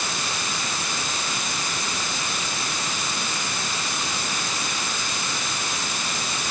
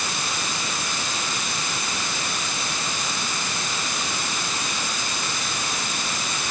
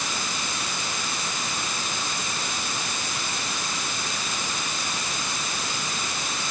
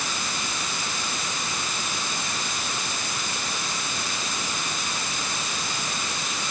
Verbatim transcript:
(no speech)